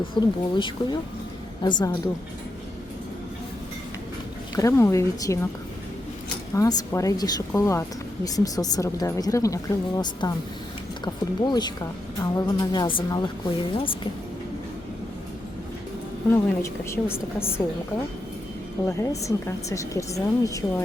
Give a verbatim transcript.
Футболочкою, а ззаду кремовий відтінок, а спереді шоколад. вісімсот сорок дев'ять гривень, акрилоластан. Така футболочка, але вона в'язана легкої в'язки. В новиночках ще ось така сумка, легесенька, це шкірза, нічого.